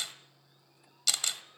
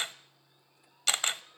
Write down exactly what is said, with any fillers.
(no speech)